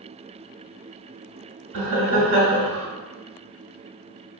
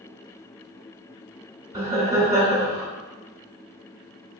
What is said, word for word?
(no speech)